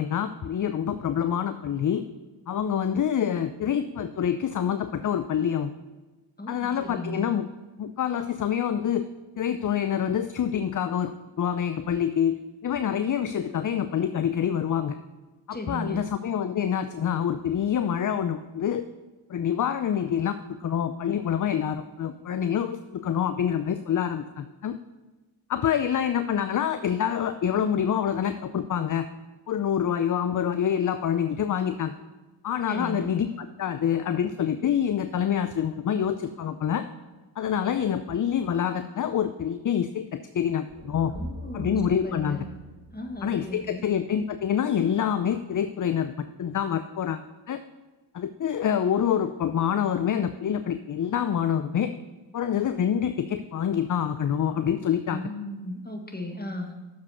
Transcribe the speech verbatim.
பெரிய ரொம்ப பிரபலமான பள்ளி. அவங்க வந்து திரைத்துறைக்கு சம்மந்தப்பட்ட ஒரு பள்ளி அவங்க. ஓ! அதனால சரிங்க. பார்த்தீங்கன்னா, மு முக்கால்வாசி சமயம் வந்து திரைத்துறையினர் வந்து ஷூட்டிங்க்காக வருவாங்க எங்க பள்ளிக்கு. இந்த மாரி நெறைய விஷயத்துக்காக எங்க பள்ளிக்கு அடிக்கடி வருவாங்க. அப்ப சரிங்க. அந்த சமயம் வந்து என்னாச்சுன்னா, ஒரு பெரிய மழை ஒண்ணு வந்து ஒரு நிவாரண நிதியெல்லாம் குடுக்கணும். பள்ளி மூலமா எல்லாரும் கு குழந்தைங்களும் குடுக்கணும் அப்படிங்கிற மாரி சொல்ல ஆரம்பிச்சாங்க. அப்ப எல்லாம் என்ன பண்ணாங்கன்னா, எல்லாரும் எவ்வளோ முடியுமோ அவ்வளோ தானே குடுப்பாங்க. ஒரு ரூ. நூறு ரூ. ஐம்பது எல்லா குழந்தைங்கள்ட்டயும் வாங்கிட்டாங்க. ஆனாலும் அந்த சரிங்க. நிதி பத்தாது அப்படின்னு சொல்லிட்டு எங்க தலைமை ஆசிரியர் மூலமா யோசிச்சிருப்பாங்க போல. அதனால எங்க பள்ளி வளாகத்துல ஒரு பெரிய இசை கச்சேரி நடத்தணும் ஓ! அப்படின்னு முடிவு சூப்பருங்க. பண்ணாங்க. ஆ, ஆ. ஆனா இசை கச்சேரி எப்படின்னு பார்த்தீங்கன்னா, எல்லாமே திரைத்துறையினர் மட்டும் தான் வரப்போறாங்க. அதுக்கு அ ஒரு ஒரு ப மாணவருமே அந்த பள்ளியில படிக்கிற எல்லா மாணவருமே குறைஞ்சது ரெண்டு டிக்கெட் வாங்கி தான் ஆகணும் அப்படின்னு சொல்லிட்டாங்க. ம். ஓகே. ஆ.